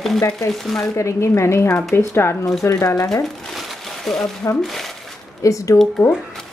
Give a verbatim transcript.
Piping bag का इस्तेमाल करेंगे। मैंने यहाँ पे स्टार नोज़ल डाला है। तो अब हम इस डो को